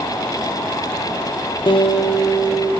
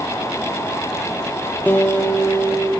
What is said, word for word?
(no speech)